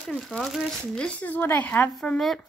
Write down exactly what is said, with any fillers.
In progress, this is what I have from it.